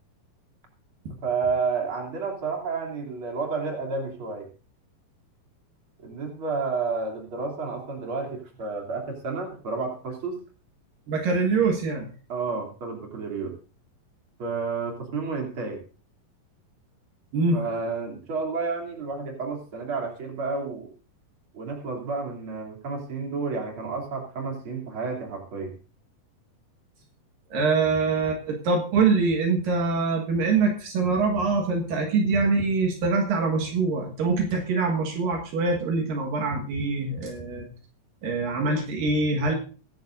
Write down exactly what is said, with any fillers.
فعندنا بصراحة يعني الوضع غير آدمي شوية. بالنسبة للدراسة، أنا أصلا دلوقتي في في آخر سنة في رابعة تخصص. بكالوريوس يعني. اه طالب بكالوريوس في تصميم وإنتاج. امم فإن شاء الله يعني الواحد يخلص السنة دي على خير بقى و... ونخلص بقى من من الخمس سنين دول، يعني كانوا أصعب خمس سنين في حياتي حرفيا. آه طب قول لي انت، بما انك في سنة رابعة فانت اكيد يعني اشتغلت على مشروع. انت ممكن تحكي لي عن مشروعك شوية، تقول لي كان عبارة عن ايه؟ آه آه عملت ايه؟ هل